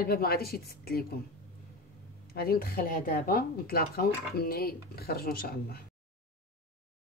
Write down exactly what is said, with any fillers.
الباب ما غاديش يتسد لكم. غادي ندخلها دابا ونتلاقاو ملي نخرجوا ان شاء الله.